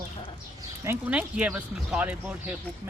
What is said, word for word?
Մենք ունենք եւս մի կարևոր հեղուկ